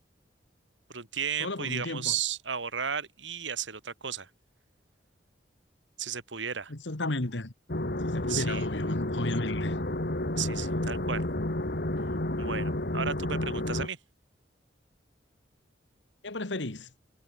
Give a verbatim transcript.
por un Solo tiempo y por un tiempo. digamos ahorrar y hacer otra cosa, si se pudiera. Exactamente. Si se pudiera, Sí, obvio, obviamente. sí, sí, tal cual. Bueno, ahora tú me preguntas a mí. ¿Qué preferís?